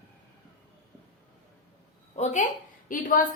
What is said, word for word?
Okay, it was